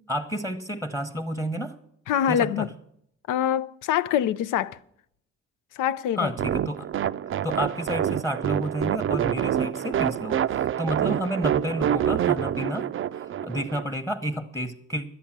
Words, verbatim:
आपके साइड से पचास लोग हो जाएंगे ना? हाँ हाँ, या लगभग। सत्तर? साठ कर लीजिए, साठ। साठ सही हाँ ठीक है, रहेगा। तो तो आपकी साइड से साठ लोग हो जाएंगे और मेरी साइड से तीस लोग। तो मतलब हमें नब्बे लोगों का खाना पीना देखना पड़ेगा एक हफ्ते के